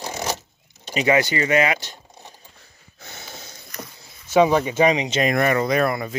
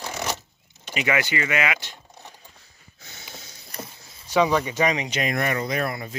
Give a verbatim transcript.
You guys hear that? Sounds like a timing chain rattle there on a